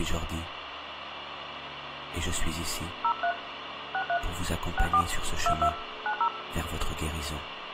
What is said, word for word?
Jordi et je suis ici pour vous accompagner sur ce chemin vers votre guérison.